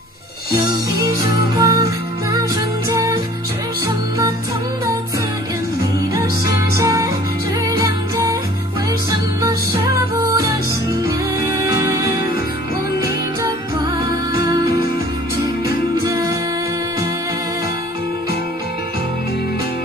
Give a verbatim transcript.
有一束光，那瞬间是什么痛的字眼？你的世界是两界，为什么舍不得熄灭？我逆着光，却看见。